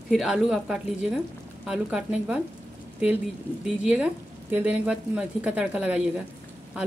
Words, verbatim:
फिर आलू आप काट लीजिएगा। आलू काटने के बाद तेल दीजिएगा। तेल देने के बाद मेथी का तड़का लगाइएगा।